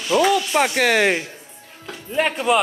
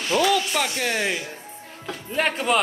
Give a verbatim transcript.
Hoppakee. Lekker man.